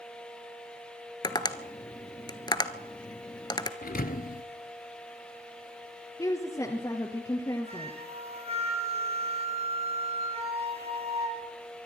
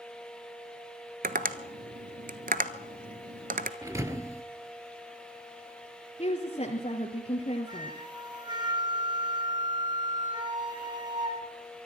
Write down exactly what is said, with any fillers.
Here's a sentence I hope you can translate.